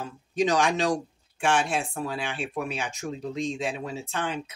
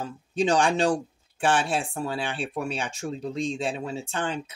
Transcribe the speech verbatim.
Um, you know, I know God has someone out here for me. I truly believe that. And when the time